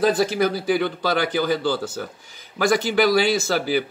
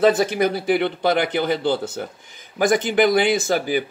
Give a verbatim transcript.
cidades aqui mesmo no interior do Pará, aqui ao redor, tá certo? Mas aqui em Belém, sabe,